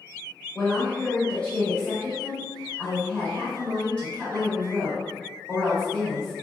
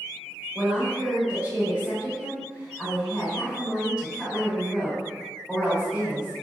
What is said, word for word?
When I heard that she had accepted him, I had half a mind to cut my own throat, or else his.